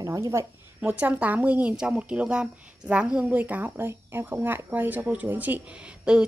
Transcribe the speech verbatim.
phải nói như vậy. Một trăm tám mươi nghìn cho một ki lô gam. Dáng hương đuôi cáo. Đây, em không ngại quay cho cô chú anh chị. Từ